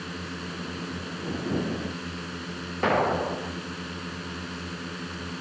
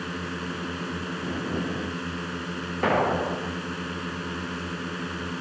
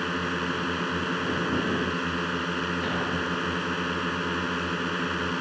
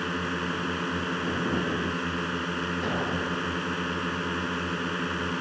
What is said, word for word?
(no speech)